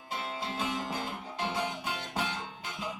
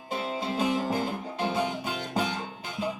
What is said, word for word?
(no speech)